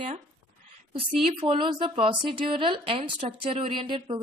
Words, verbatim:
तो सी follows the procedural and structure oriented